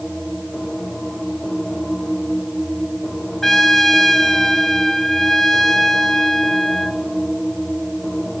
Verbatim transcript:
(no speech)